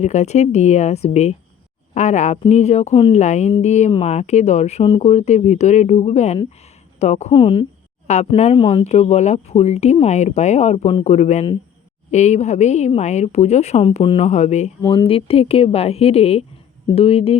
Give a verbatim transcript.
কাছে দিয়ে আসবে। আর আপনি যখন লাইন দিয়ে মাকে দর্শন করতে ভিতরে ঢুকবেন, তখন আপনার মন্ত্র বলা ফুলটি মায়ের পায়ে অর্পণ করবেন। এইভাবেই মায়ের পুজো সম্পূর্ণ হবে। মন্দির থেকে বাহিরে দুই দিক